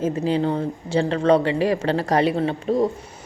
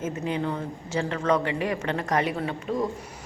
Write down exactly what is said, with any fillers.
ఇది నేను general vlog అండి. ఎప్పుడన్నా ఖాళీగా ఉన్నప్పుడు